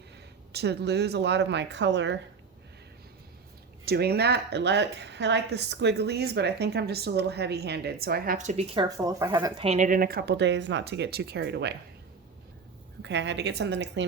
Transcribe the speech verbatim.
to lose a lot of my color doing that. I like, I like the squigglies, but I think I'm just a little heavy-handed, so I have to be careful if I haven't painted in a couple days not to get too carried away. Okay, I had to get something to clean